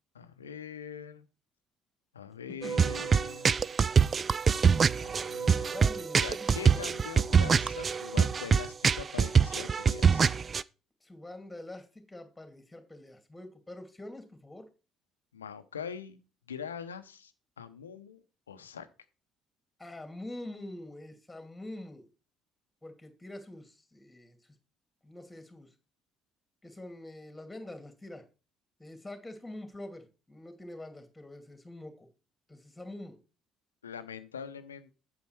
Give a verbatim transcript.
A ver, a ver. Su banda elástica para iniciar peleas. Voy a ocupar opciones, por favor. Maokai, Gragas, Amumu o Zack. Amumu, es Amumu. Porque tira sus, eh, sus no sé, sus, que son eh, las vendas, las tira. Eh, Zack es como un flover, no tiene bandas, pero es, es un moco. Entonces es Amumu. Lamentablemente